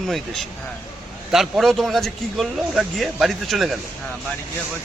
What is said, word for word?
দেশি। হ্যাঁ, তারপরেও তোমার কাছে কি করলো? ওরা গিয়ে বাড়িতে চলে গেল। হ্যাঁ, বাড়ি গিয়ে